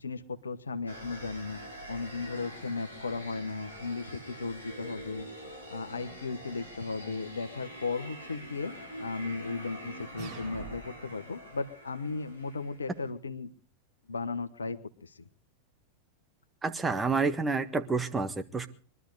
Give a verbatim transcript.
জিনিসপত্র হচ্ছে আমি এখনও জানি। অনেকদিন ধরে হচ্ছে ম্যাথ করা হয় না, ইংলিশে একটু জোর দিতে হবে, আইকিউতে দেখতে হবে। দেখার পর হচ্ছে গিয়ে আমি রিটেন বিষয়টা নিয়ে অ্যাপ্লাই করতে পারবো। বাট আমি মোটামুটি একটা রুটিন বানানোর ট্রাই করতেছি। আচ্ছা, আমার এখানে আরেকটা প্রশ্ন আছে। প্রশ্ন